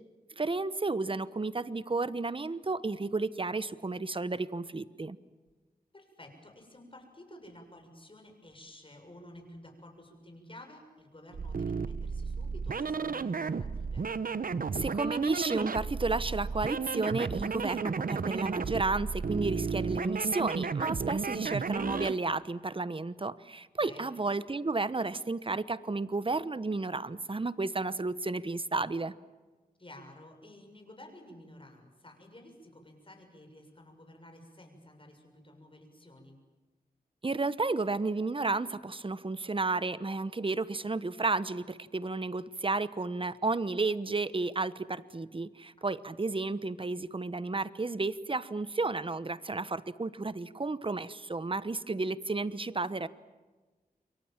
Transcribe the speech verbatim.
Differenze usano comitati di coordinamento e regole chiare su come risolvere i conflitti. Perfetto, e se un partito della coalizione esce o non è più d'accordo su temi chiave, il governo deve dimettersi subito o aspettare alternative? Se come dici un partito lascia la coalizione, il governo può perdere la maggioranza e quindi rischiare le dimissioni, ma spesso si cercano nuovi alleati in Parlamento. Poi a volte il governo resta in carica come governo di minoranza, ma questa è una soluzione più instabile. Chiaro, e nei governi di minoranza è realistico pensare che riescano a governare senza andare subito a nuove elezioni? In realtà i governi di minoranza possono funzionare, ma è anche vero che sono più fragili perché devono negoziare con ogni legge e altri partiti. Poi, ad esempio, in paesi come Danimarca e Svezia funzionano grazie a una forte cultura del compromesso, ma il rischio di elezioni anticipate